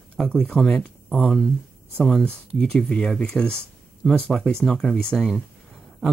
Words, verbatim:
ugly comment on someone's YouTube video, because most likely it's not going to be seen.